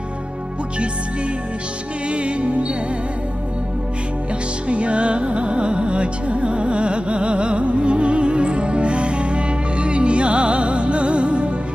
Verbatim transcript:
Bu gizli eşkinle yaşayacağım. Dünyanın